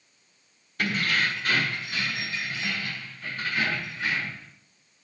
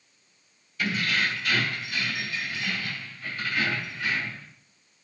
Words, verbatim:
(no speech)